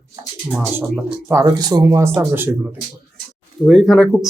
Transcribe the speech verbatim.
মাশাআল্লাহ। তো আরো কিছু হুমা আছে, আমরা সেগুলো দেখবো। তো এইখানে খুব